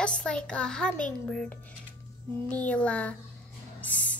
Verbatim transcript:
just like a hummingbird, Neela